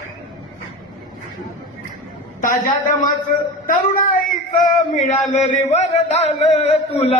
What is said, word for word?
ताज्या दमाच तरुणाईचं मिळालं रे वरदान तुला.